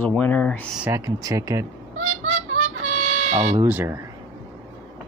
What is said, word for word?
A winner, second ticket, a loser.